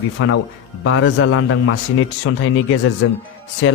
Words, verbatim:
बिफानाव बा रोजा लांदां मासिनि थिसनथाइनि गेजेरजों से